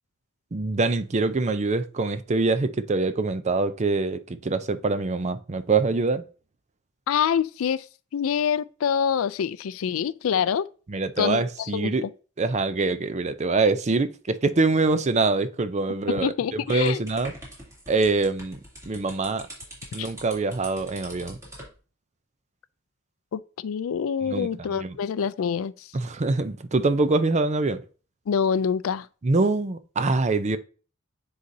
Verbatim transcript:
Dani, quiero que me ayudes con este viaje que te había comentado que, que quiero hacer para mi mamá. ¿Me puedes ayudar? Ay, sí es cierto. Sí, sí, sí, claro. Mira, te voy a Con todo decir. gusto. Ajá, ok, ok, mira, te voy a decir que es que estoy muy emocionado, discúlpame, pero estoy muy emocionado. Em, mi mamá nunca ha viajado en avión. Ok, Nunca. tu mamá Mi- es de las mías. ¿Tú tampoco has viajado en avión? No, nunca. No. Ay, Dios.